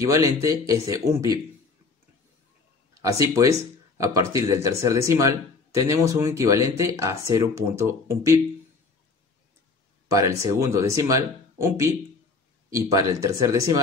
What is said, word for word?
equivalente es de un pip. Así pues, a partir del tercer decimal, tenemos un equivalente a cero punto uno pip. Para el segundo decimal, un pip, y para el tercer decimal,